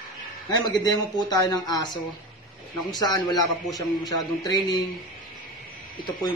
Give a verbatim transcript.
Ngayon mag-demo po tayo ng aso na kung saan wala pa po siyang masyadong training. Ito po yung